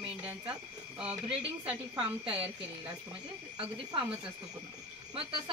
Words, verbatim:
मेंढ्यांचा ब्रीडिंगसाठी फार्म तयार केलेला असतो, म्हणजे अगदी फार्मच असतो पूर्ण. मग तसं